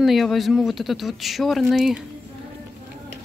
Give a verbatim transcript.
Я возьму вот этот вот черный.